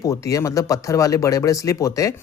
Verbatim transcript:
होती है, मतलब पत्थर वाले बड़े बड़े स्लिप होते हैं,